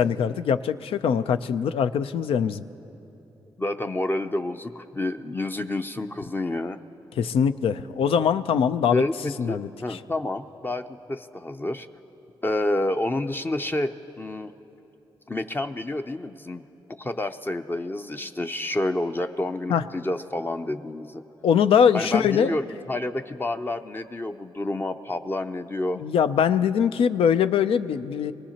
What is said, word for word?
Geldik artık. Yapacak bir şey yok ama kaç yıldır arkadaşımız yani bizim. Zaten morali de bozuk. Bir yüzü gülsün kızın ya. Kesinlikle. O zaman tamam. Davet listesini hallettik. Ha, tamam. Davet listesi de hazır. Ee, onun dışında şey... Hmm, mekan biliyor değil mi bizim? Bu kadar sayıdayız. İşte şöyle olacak. Doğum günü kutlayacağız falan dediğimizi. Onu da yani şöyle... Ben bilmiyorum. İtalya'daki barlar ne diyor bu duruma? Publar ne diyor? Ya ben dedim ki böyle böyle bir... bir...